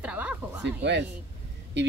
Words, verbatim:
trabajo. Sí, pues. Y